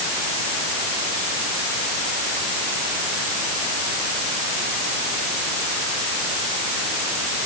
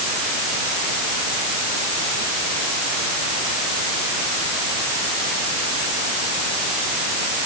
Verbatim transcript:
(no speech)